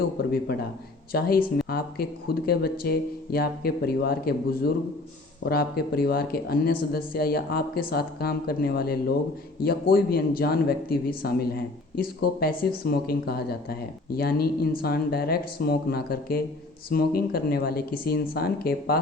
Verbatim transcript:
ऊपर भी पड़ा, चाहे इसमें आपके खुद के बच्चे या आपके परिवार के बुजुर्ग और आपके परिवार के अन्य सदस्य या आपके साथ काम करने वाले लोग या कोई भी अनजान व्यक्ति भी शामिल हैं। इसको पैसिव स्मोकिंग कहा जाता है, यानी इंसान डायरेक्ट स्मोक ना करके स्मोकिंग करने वाले किसी इंसान के पास